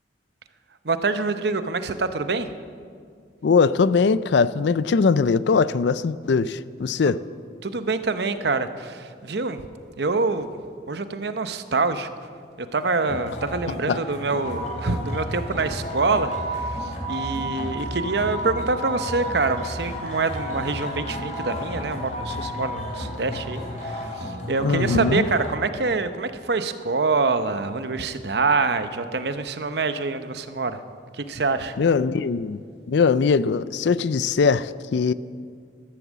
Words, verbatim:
Boa tarde, Rodrigo. Como é que você tá? Tudo bem? Pô, tô bem, cara. Tudo bem contigo, Zanderlei? Eu tô ótimo, graças a Deus. Você? Tudo bem também, cara. Viu? Eu hoje eu tô meio nostálgico. Eu tava, tava lembrando do meu, do meu tempo na escola e, e queria perguntar pra você, cara. Você, como é de uma região bem diferente da minha, né? Eu moro no sul, você mora no sudeste aí. Eu queria saber, Uhum. cara, como é que, como é que foi a escola, a universidade, ou até mesmo o ensino médio aí onde você mora? O que que você acha? Meu amigo, meu amigo, se eu te disser que